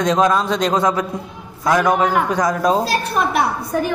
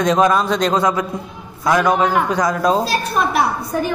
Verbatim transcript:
देखो आराम से देखो सब सारे हटाओ, पैसे उसको सारे हटाओ। छोटा